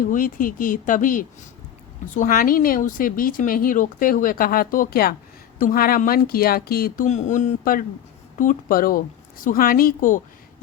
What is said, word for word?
हुई थी कि तभी सुहानी ने उसे बीच में ही रोकते हुए कहा, तो क्या तुम्हारा मन किया कि तुम उन पर टूट पड़ो? सुहानी को